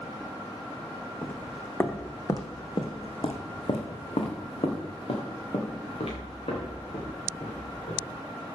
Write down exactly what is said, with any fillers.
(no speech)